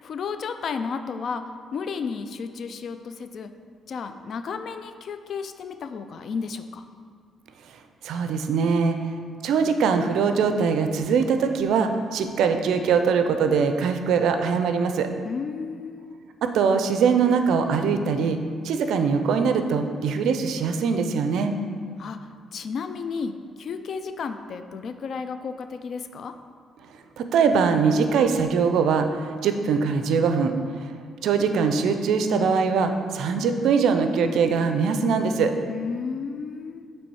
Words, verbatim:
フロー状態の後は無理に集中しようとせず、じゃあ長めに休憩してみた方がいいんでしょうか？そうですね。長時間フロー状態が続いた時はしっかり休憩を取ることで回復が早まります。あと自然の中を歩いたり静かに横になるとリフレッシュしやすいんですよね。あ、ちなみに休憩時間ってどれくらいが効果的ですか？例えば短い作業後はじゅっぷんからじゅうごふん、長時間集中した場合はさんじゅっぷん以上の休憩が目安なんです。